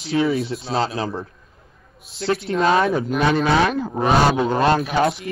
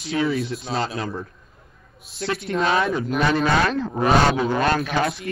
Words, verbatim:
series it's not numbered. sixty-nine of ninety-nine, Rob Gronkowski.